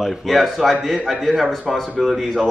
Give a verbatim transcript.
life. Yeah, so I did I did have responsibilities. A